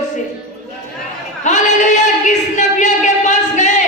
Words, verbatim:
Hallelujah. किस नबिया के पास गए?